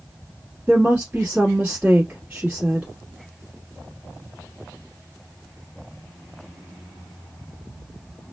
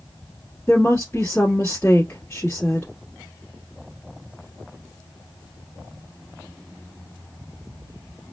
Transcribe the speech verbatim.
"There must be some mistake," she said.